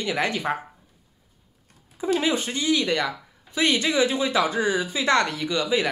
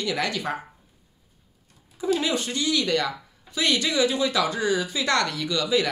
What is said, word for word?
给你来几发，根本就没有实际意义的呀。所以这个就会导致最大的一个未来。